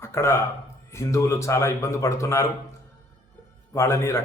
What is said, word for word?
అక్కడ హిందువులు చాలా ఇబ్బంది పడుతున్నారు. వాళ్ళని